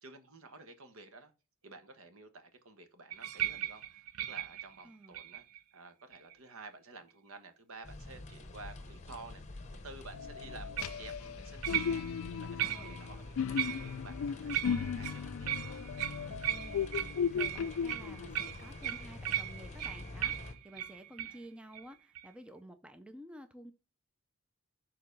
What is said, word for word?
chưa có nắm rõ được cái công việc đó đó, thì bạn có thể miêu tả cái công việc của bạn nó kỹ hơn được hông? Tức là ở trong vòng một Ừm. tuần á, à, có thể là thứ Hai bạn sẽ làm thu ngân nè, thứ Ba bạn sẽ chuyển qua quản lý kho nè, thứ Tư bạn sẽ đi làm dọn dẹp, vệ sinh nhà nè, thì bạn có thể miêu tả rõ hơn về cái công việc của bạn cụ thể luôn hàng ngày cho mình hiểu hông? Vậy là thật ra là mình sẽ có thêm hai bạn đồng nghiệp á bạn, đó, thì mình sẽ phân chia nhau á, là ví dụ một bạn đứng, ơ, thu